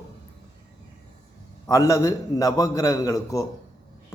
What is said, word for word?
அல்லது நவகிரகங்களுக்கோ